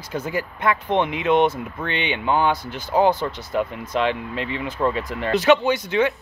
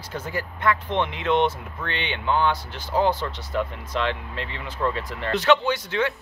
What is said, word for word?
because they get packed full of needles and debris and moss and just all sorts of stuff inside, and maybe even a squirrel gets in there. There's a couple ways to do it.